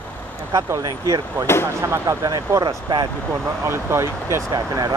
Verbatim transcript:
katolinen kirkko, hieman samankaltainen porraspää kuin oli toi keskiaikainen